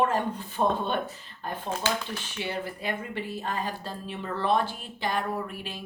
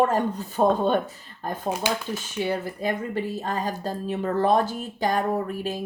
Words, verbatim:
I move forward, I forgot to share with everybody, I have done numerology, tarot reading,